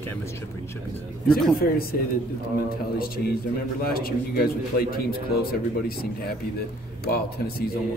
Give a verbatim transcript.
Chemist Chipping, chipping. Is it fair to say that the mentality's changed? I remember last year when you guys would play teams close, everybody seemed happy that, wow, Tennessee's almost